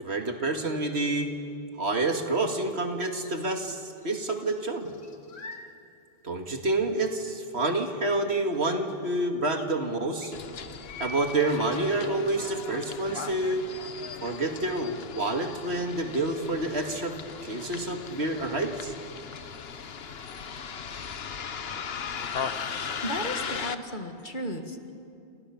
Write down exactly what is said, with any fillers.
where the person with the highest gross income gets the best piece of the job. Don't you think it's funny how the ones who brag the most about their money are always the first ones to forget their wallet when the bill for the extra cases of beer arrives? Oh. That is the absolute truth.